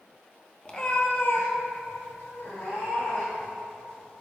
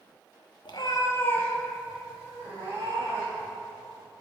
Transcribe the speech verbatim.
(no speech)